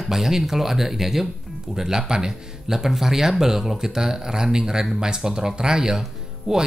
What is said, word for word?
Bayangin kalau ada ini aja udah delapan ya, delapan variabel kalau kita running randomized control trial. Wah,